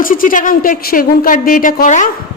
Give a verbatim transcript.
Chittagong take সেগুন কাঠ দিয়ে এটা করা।